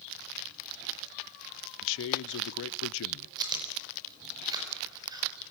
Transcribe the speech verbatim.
Shades of the Great Virginia.